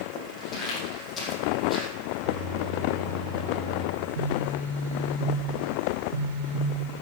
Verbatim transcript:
(no speech)